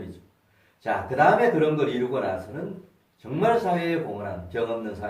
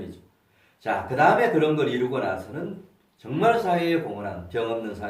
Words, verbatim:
자, 그 다음에 그런 걸 이루고 나서는 정말 사회에 공헌한 병 없는 사회